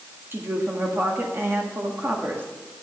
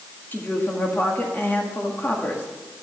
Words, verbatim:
She drew from her pocket a handful of coppers.